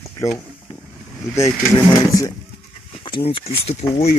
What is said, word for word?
Купляв людей, які займаються українською степовою